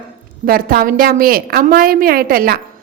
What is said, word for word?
ഭർത്താവിന്റെ അമ്മയെ അമ്മായിയമ്മയായിട്ടല്ല